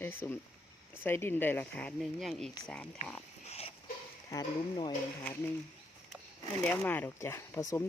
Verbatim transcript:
ได้สุ่มใส่ดินได้ละถาดหนึ่งย่างอีกสามถาดถาดลุ้มหน่อยถาดหนึ่งไม่แล้วมาดอกจ้ะผสม